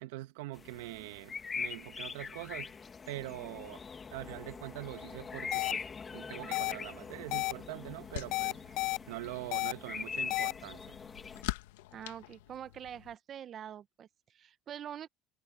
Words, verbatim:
Entonces como que me, me enfoqué en otras cosas, pero al final de cuentas lo hice porque pues, para la materia es importante, ¿no? Pero pues no, lo, no le tomé mucha importancia. Ah, ok, como que la dejaste de lado, pues. Pues lo único